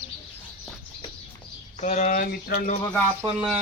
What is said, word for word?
तर मित्रांनो बघा आपण